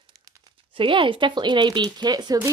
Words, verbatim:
So yeah, it's definitely an A B kit. So these